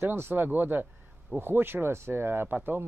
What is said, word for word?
четырнадцатого года ухудшилось, а потом